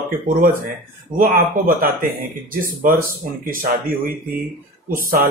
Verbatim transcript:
आपके पूर्वज हैं वो आपको बताते हैं कि जिस वर्ष उनकी शादी हुई थी उस साल